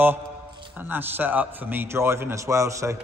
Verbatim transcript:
And that's set up for me driving as well, so